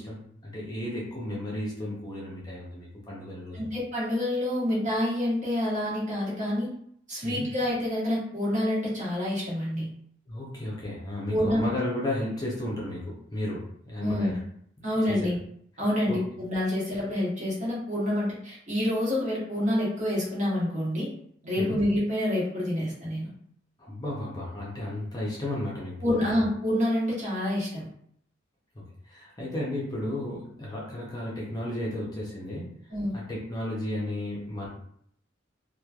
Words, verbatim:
ఇష్టం? అంటే ఏది ఎక్కువ మెమోరీస్‌తోని కూడిన మిఠాయి ఉంది మీకు పండుగల రోజు? అంటే పండుగల్లో మిఠాయి అంటే అలా అని కాదు కానీ, హుహు. స్వీట్‌గా అయితే గనుక నాకు పూర్ణాలంటే చాలా ఇష్టమండి. ఓకే. ఓకే. ఆ! మీకు పూర్ణం అమ్మగారు గూడా హెల్ప్ చేస్తూ ఉంటారు మీకు. మీరు హ్మ్. అమ్మగారికి అవునండి. చేసేటప్పుడు. అవునండి. ఓకే. పూర్ణాలు చేసేటప్పుడు హెల్ప్ చేస్తా. నాకు పూర్ణం అంటే ఈరోజు ఒకవేళ పూర్ణాలు ఎక్కువ ఏసుకున్నామనుకోండి, రేపు హ్మ్. మిగిలిపోయిన రేపు కూడా తినేస్తా నేను. అబ్బబ్బబ్బా! అంటే అంత ఇష్టమనమాట మీకు పూర్ణ ఆ! పూర్ణాలు. పూర్ణాలంటే చాలా ఇష్టం. ఓకే. అయితే అండి ఇప్పుడు రకరకాల టెక్నాలజీ అయితే వచ్చేసింది. హ్మ్. ఆ టెక్నాలజీ అని మన